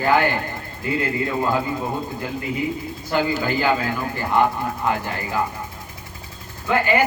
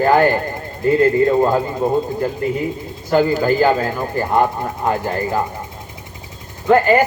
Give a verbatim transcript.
आए धीरे धीरे वह भी बहुत जल्दी ही सभी भैया बहनों के हाथ में आ जाएगा। वह